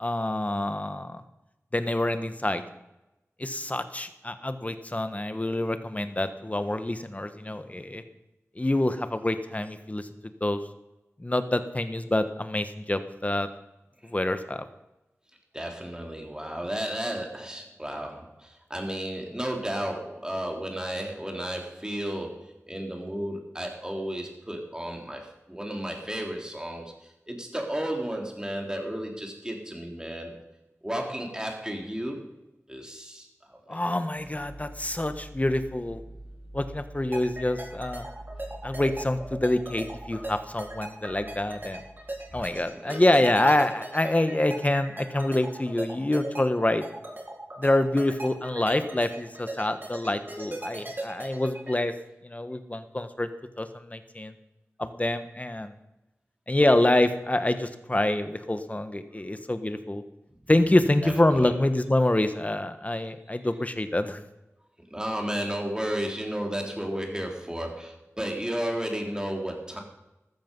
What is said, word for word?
uh, the Never Ending Side is such a, a great song. I really recommend that to our listeners. You know, eh, you will have a great time if you listen to those not that famous but amazing jobs that weathers have. Definitely. Wow. That that wow. I mean, no doubt. Uh, when I when I feel in the mood, I always put on my one of my favorite songs. It's the old ones, man, that really just get to me, man. Walking After You is, oh my Oh god. my god, that's such beautiful. Walking After You is just uh, a great song to dedicate if you have someone that like that. And oh my god, uh, yeah, yeah, I, I, I I can, I can relate to you. You're totally right. They are beautiful and life, life is so sad, delightful. I, I was blessed, you know, with one concert twenty nineteen of them, and and yeah, live. I, I just cry the whole song. It, it's so beautiful. Thank you, thank you for unlocking me Definitely. these memories. Uh, I I do appreciate that. Oh man, no worries. You know that's what we're here for. But you already know what time.